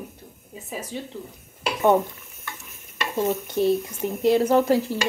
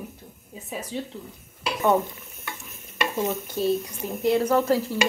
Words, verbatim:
Excesso de tudo. Ó, coloquei os temperos, ó o tantinho de